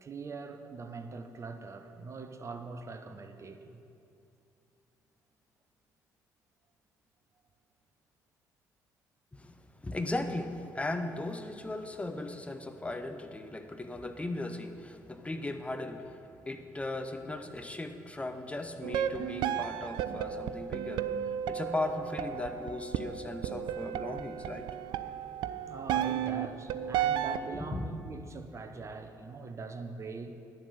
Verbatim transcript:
clear the mental clutter. You know, it's almost like a meditating. Exactly. And those rituals uh, builds a sense of identity, like putting on the team jersey, the pre-game huddle. It uh, signals a shift from just me to being part of uh, something bigger. It's a powerful feeling that boosts your sense of uh, belongings, right? Uh, it does, and that belonging it's so fragile. You know, it doesn't break